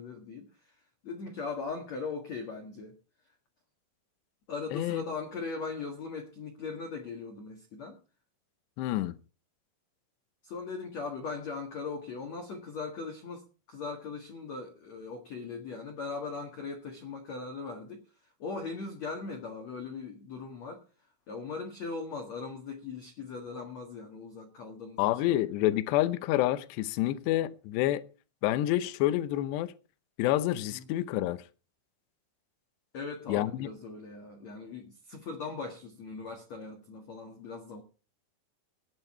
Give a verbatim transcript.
değil. Dedim ki abi Ankara okey bence. Arada E, sırada Ankara'ya ben yazılım etkinliklerine de geliyordum eskiden. hmm. Sonra dedim ki abi bence Ankara okey. Ondan sonra kız arkadaşımız kız arkadaşım da e, okeyledi yani. Beraber Ankara'ya taşınma kararı verdik. O henüz gelmedi abi. Öyle bir durum var. Ya umarım şey olmaz. Aramızdaki ilişki zedelenmez yani uzak kaldığımız için. Abi radikal bir karar kesinlikle ve bence şöyle bir durum var. Biraz da Hı hı. riskli bir karar. Evet abi Yani biraz öyle ya. Yani sıfırdan başlıyorsun üniversite hayatına falan biraz zor.